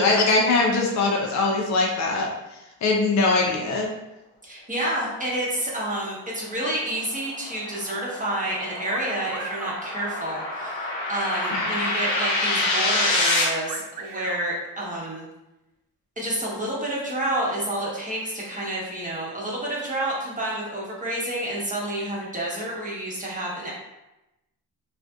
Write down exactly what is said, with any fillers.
I, like, I kind of just thought it was always like that. I had no idea. Yeah, and it's um, it's really easy to desertify an area if you're not careful. Um, when you get like these border areas where um, it just a little bit of drought is all it takes to kind of, you know, a little bit of drought combined with overgrazing, and suddenly you have a desert where you used to have an